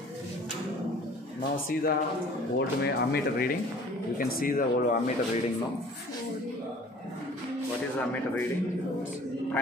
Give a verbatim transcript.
Now see the old ammeter reading. You can see the old ammeter reading now. What is the ammeter reading?